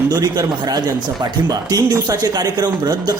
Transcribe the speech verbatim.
इंदोरीकर महाराज यांचा पाठिंबा. तीन दिवसाचे कार्यक्रम रद्द